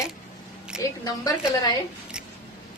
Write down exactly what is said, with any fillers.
एक number colour आहे.